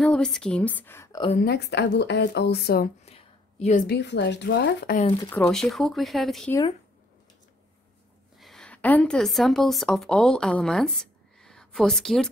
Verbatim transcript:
with schemes. Uh, next I will add also U S B flash drive and crochet hook, we have it here, and uh, samples of all elements for skirt